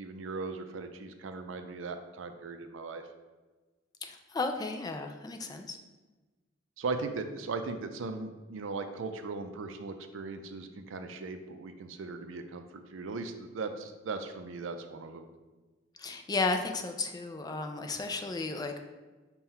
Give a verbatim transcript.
even gyros or feta cheese kinda reminds me of that time period in my life. Oh, okay, yeah, that makes sense. So I think that so I think that some, you know, like, cultural and personal experiences can kinda shape what we consider to be a comfort food. At least th that's that's for me, that's one of them. Yeah, I think so too. Um, especially like